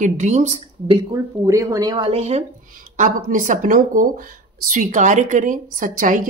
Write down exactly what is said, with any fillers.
कि ड्रीम्स बिल्कुल पूरे होने वाले हैं। आप अपने सपनों को स्वीकार करें, सच्चाई